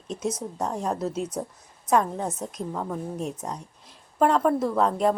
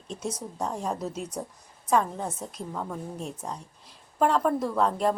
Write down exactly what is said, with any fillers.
इथे सुद्धा ह्या दुधीचं चांगलं असं खिमा म्हणून घ्यायचं आहे. पण आपण दु वांग्या